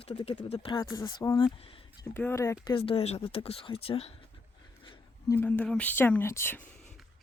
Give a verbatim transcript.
Wtedy, kiedy będę prała te zasłony, się biorę jak pies dojeżdża do tego, słuchajcie. Nie będę wam ściemniać.